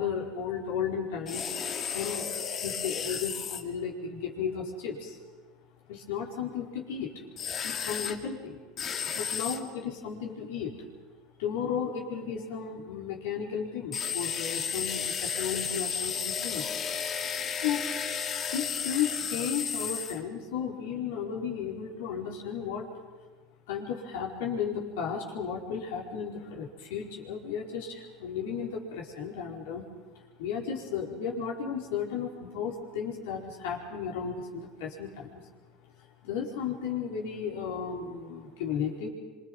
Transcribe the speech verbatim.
old olden times, you know, and then like we gave us chips. It's not something to eat. It's some metal thing. But now it is something to eat. Tomorrow it will be some mechanical thing, or some technological thing. So these things change over time. So we will never be able to understand what kind of happened in the past, what will happen in the future. We are just living in the present, and uh, we are just uh, we are not even certain of those things that is happening around us in the present times. This is something very um, cumulative.